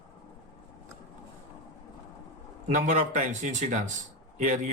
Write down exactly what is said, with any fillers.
Number of times incidence. Here